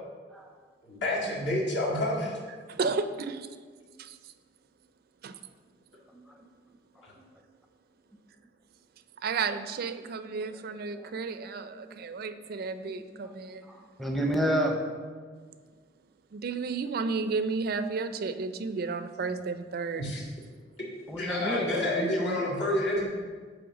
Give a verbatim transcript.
Imagine nature coming. I got a check coming in from the credit out. I can't wait till that bitch come in. Wanna give me half? D V, you won't even give me half of your check that you get on the first and the third. We got that. You went on the first.